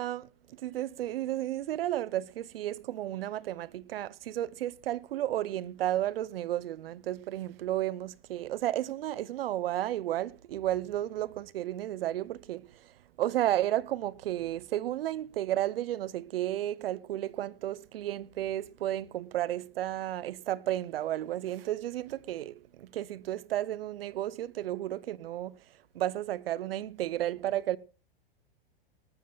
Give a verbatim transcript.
Si te estoy, si te soy sincera, la verdad es que sí es como una matemática, sí, so- sí es cálculo orientado a los negocios, ¿no? Entonces, por ejemplo, vemos que, o sea, es una, es una bobada igual, igual lo, lo considero innecesario porque, o sea, era como que según la integral de yo no sé qué, calcule cuántos clientes pueden comprar esta, esta prenda o algo así. Entonces yo siento que, que si tú estás en un negocio, te lo juro que no vas a sacar una integral para calcular.